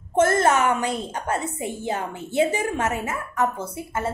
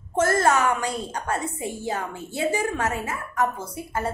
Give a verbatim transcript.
கொல்லாமை, அப்ப அது செய்யாமை. எதிர்மறைனா ஆப்போசிட் அல்லது